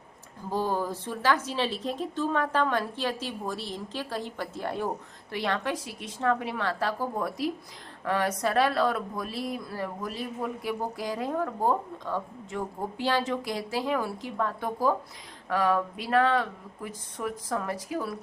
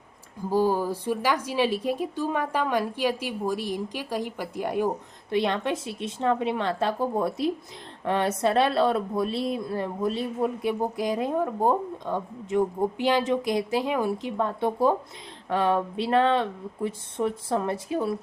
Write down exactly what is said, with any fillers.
वो सूरदास जी ने लिखे कि तू माता मन की अति भोरी, इनके कहीं पति आयो। तो यहाँ पर श्री कृष्ण अपनी माता को बहुत ही सरल और भोली भोली बोल के वो कह रहे हैं, और वो जो गोपियाँ जो कहते हैं उनकी बातों को बिना कुछ सोच समझ के उनकी